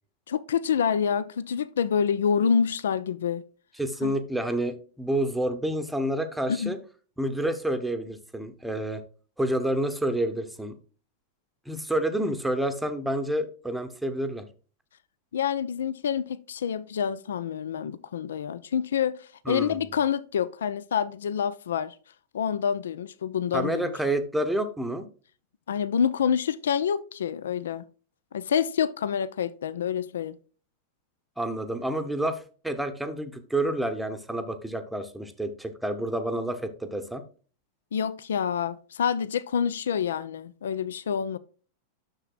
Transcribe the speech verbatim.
Çok kötüler ya. Kötülükle böyle yoğrulmuşlar gibi. Hani Kesinlikle hani bu zorba insanlara karşı müdüre söyleyebilirsin, e, hocalarına söyleyebilirsin. Hiç söyledin mi? Söylersen bence önemseyebilirler. yani bizimkilerin pek bir şey yapacağını sanmıyorum ben bu konuda ya. Çünkü elimde bir Hmm. kanıt yok. Hani sadece laf var. O ondan duymuş, bu bundan Kamera duymuş. kayıtları yok mu? Hani bunu konuşurken yok ki öyle. Hani ses yok kamera kayıtlarında, öyle söyleyeyim. Anladım ama bir laf ederken du- görürler yani sana bakacaklar sonuçta edecekler. Burada bana laf etti desen. Yok ya. Sadece konuşuyor yani. Öyle bir şey olmadı.